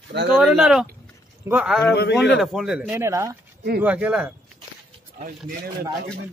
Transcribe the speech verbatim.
ఇంకెవరున్నారు? ఇంకో ఫోన్ లే ఫోన్ లే నేనేనా నువ్వు అకేలా